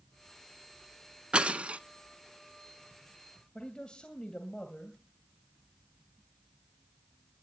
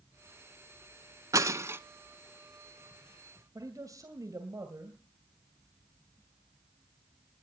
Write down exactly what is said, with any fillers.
But he does so need a mother.